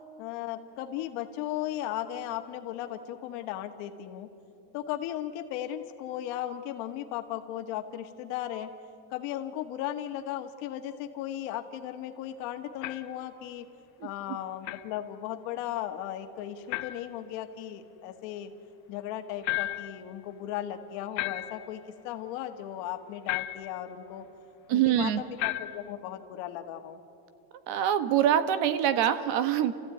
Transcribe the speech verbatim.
अ, कभी बच्चों ही आ गए, आपने बोला बच्चों को मैं डाँट देती हूँ, तो कभी उनके पेरेंट्स को या उनके मम्मी-पापा को जो आपके रिश्तेदार हैं, कभी उनको बुरा नहीं लगा? उसकी वजह से कोई आपके घर में कोई कांड तो नहीं हुआ कि अ, मतलब बहुत बड़ा अ, एक इश्यू तो नहीं हो गया कि ऐसे झगड़ा टाइप का कि उनको बुरा लग गया हो, ऐसा कोई किस्सा हुआ जो आपने डाँट दिया और उनको उनके हुँ। माता-पिता को जो है बहुत बुरा लगा हो? अ, बुरा तो नहीं लगा।